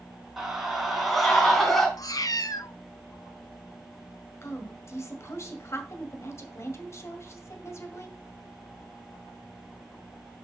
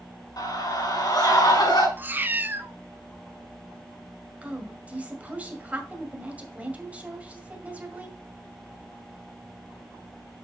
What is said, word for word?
Oh, do you suppose she caught them at the Magic Lantern show? She said miserably.